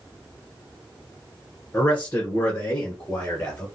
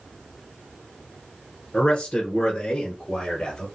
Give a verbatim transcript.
Arrested were they? Inquired Athos.